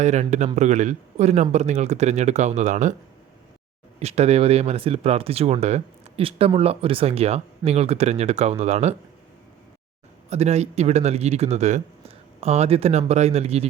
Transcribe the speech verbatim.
രണ്ട് നമ്പറുകളിൽ ഒരു നമ്പർ നിങ്ങൾക്ക് തിരഞ്ഞെടുക്കാവുന്നതാണ്. ഇഷ്ടദേവതയെ മനസ്സിൽ പ്രാർത്ഥിച്ചുകൊണ്ട് ഇഷ്ടമുള്ള ഒരു സംഖ്യ നിങ്ങൾക്ക് തിരഞ്ഞെടുക്കാവുന്നതാണ്. അതിനായി ഇവിടെ നൽകിയിരിക്കുന്നത് ആദ്യത്തെ നമ്പറായി നൽകിയിരിക്കുന്നത്